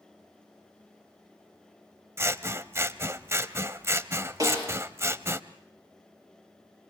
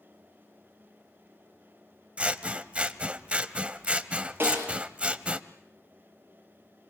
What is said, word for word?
(no speech)